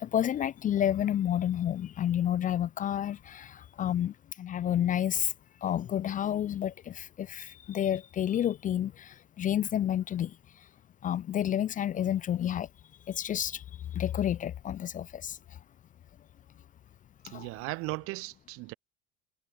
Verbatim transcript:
A person might live in a modern home and you know drive a car, um, and have a nice, uh, good house. But if if their daily routine drains them mentally, um, their living standard isn't truly high. It's just decorated on the surface. Yeah, I've noticed